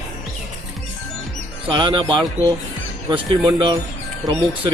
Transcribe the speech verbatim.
શાળાના બાળકો, ટ્રસ્ટી મંડળ, પ્રમુખ શ્રી